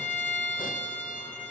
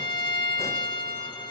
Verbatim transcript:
(no speech)